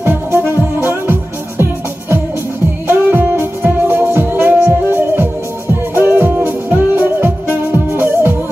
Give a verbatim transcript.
(no speech)